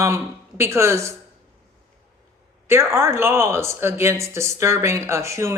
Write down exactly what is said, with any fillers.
Um, because there are laws against disturbing a human